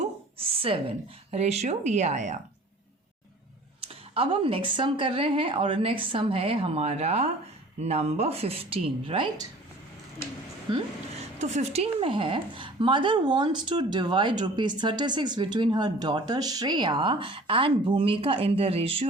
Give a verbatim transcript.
Seven, ratio ये आया। अब हम नेक्स्ट सम कर रहे हैं और नेक्स्ट सम है हमारा नंबर फिफ्टीन, राइट। हम्म तो फिफ्टीन में है mother wants to divide rupees thirty six between her daughter Shreya and भूमिका इन द रेशियो